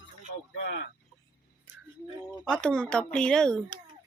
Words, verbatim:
có tung tập đi đó.